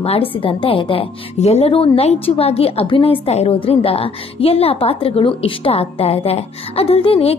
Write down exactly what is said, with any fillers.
ಮಾಡಿಸಿದಂತೆ ಇದೆ. ಎಲ್ಲರೂ ನೈಜವಾಗಿ ಅಭಿನಯಿಸ್ತಾ ಇರೋದ್ರಿಂದ ಎಲ್ಲ ಪಾತ್ರಗಳು ಇಷ್ಟ ಆಗ್ತಾ ಇದೆ. ಅದಲ್ಲದೆ